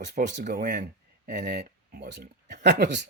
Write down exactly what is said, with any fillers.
was supposed to go in, and it wasn't. I was